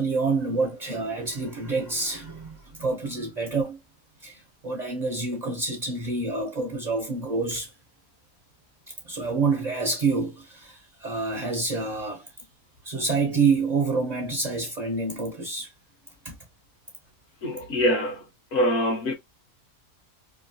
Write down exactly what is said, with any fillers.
on what uh, actually predicts purpose is better. What angers you consistently, uh, purpose often grows. So I wanted to ask you, uh, has uh, society over romanticized finding purpose? Yeah. Uh,